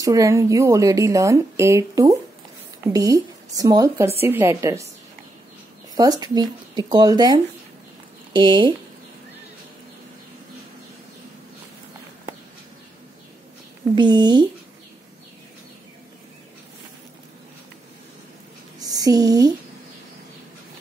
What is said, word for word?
Student, you already learn A to D small cursive letters. First we recall them. A, B, C,